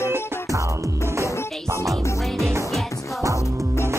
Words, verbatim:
They sing when it gets cold.